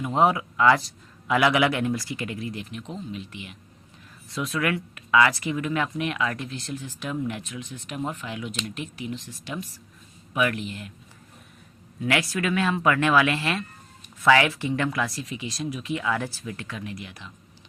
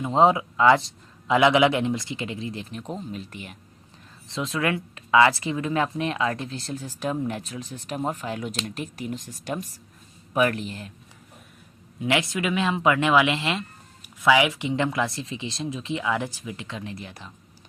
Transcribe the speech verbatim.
हुआ और आज अलग अलग एनिमल्स की कैटेगरी देखने को मिलती है। सो so, स्टूडेंट, आज की वीडियो में आपने आर्टिफिशियल सिस्टम, नेचुरल सिस्टम और फाइलोजेनेटिक तीनों सिस्टम्स पढ़ लिए हैं। नेक्स्ट वीडियो में हम पढ़ने वाले हैं फाइव किंगडम क्लासिफिकेशन, जो कि आर एच व्हिटेकर ने दिया था।